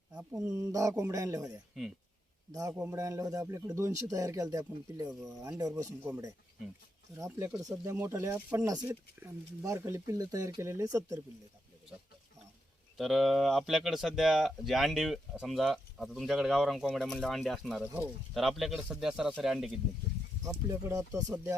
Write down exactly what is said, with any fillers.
आपण दहा कोंबड्या आणल्या होत्या. हम्म. दहा कोंबड्या आणल्या होत्या आपल्याकडे दोनशे तयार केल्या आपण पिल्ल्यावर अंड्यावर बसून कोंबड्या. हम्म. तर आपल्याकडे सध्या मोठाल्या पन्नास आहेत आणि बारकाले पिल्ले तयार केलेले सत्तर पिल्ले आहेत आपल्याकडे. हा. तर अं, आपल्याकडे सध्या जे अंडी समजा आता तुमच्याकडे गावरान कोंबड्या म्हणलं अंडे असणार. हो. तर आपल्याकडे सध्या सरासरी अंडे किती निघतात? आपल्याकडे आता सध्या